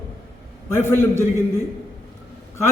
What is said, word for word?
వైఫల్యం జరిగింది.